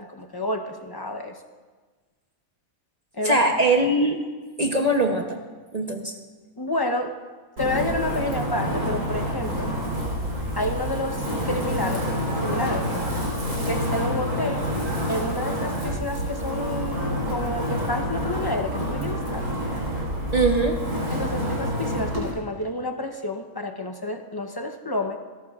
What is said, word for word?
como que golpes ni nada de eso. O sea, él... ¿Y cómo lo mata, entonces? Bueno, te voy a dar una pequeña parte, pero por ejemplo, hay uno de los criminales, criminales que está en un hotel, en una de esas piscinas que son como que están flotando en el aire, que tú quieres estar. Uh-huh. Entonces, esas piscinas como que mantienen una presión para que no se, de, no se desplome